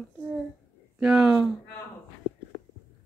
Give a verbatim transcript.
क्या